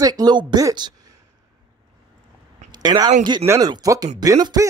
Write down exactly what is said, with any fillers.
sick little bitch. And I don't get none of the fucking benefits.